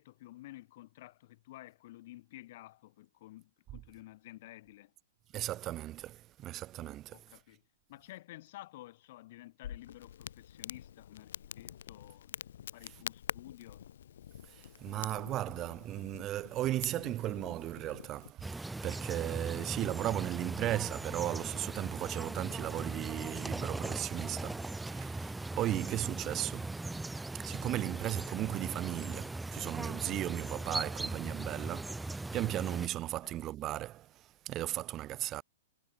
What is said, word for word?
più o meno il contratto che tu hai è quello di impiegato per, con- per conto di un'azienda edile. Esattamente, esattamente. Ho capito. Ma ci hai pensato, che so, a diventare libero professionista come architetto, fare il tuo studio? Ma guarda, mh, eh, ho iniziato in quel modo in realtà, perché sì, lavoravo nell'impresa, però allo stesso tempo facevo tanti lavori di libero professionista. Poi che è successo? Siccome l'impresa è comunque di famiglia, ci sono mio zio, mio papà e compagnia bella, pian piano mi sono fatto inglobare ed ho fatto una cazzata.